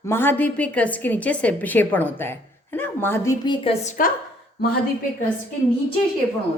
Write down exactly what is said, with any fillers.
महाद्वीपीय क्रस्ट के नीचे क्षेपण होता है है ना, महाद्वीपीय क्रस्ट का महाद्वीपीय क्रस्ट के नीचे क्षेपण होता है।